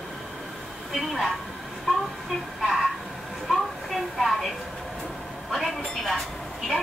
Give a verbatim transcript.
次はスポーツセンター、スポーツセンターです。お出口は左